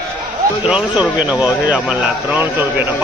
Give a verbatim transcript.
ત્રણસો રૂપિયાનો ભાવ છે આમલના, ત્રણસો રૂપિયાનો